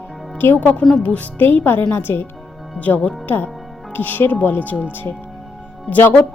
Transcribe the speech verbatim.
কেউ কখনো বুঝতেই পারে না যে জগৎটা কিসের বলে চলছে। জগৎ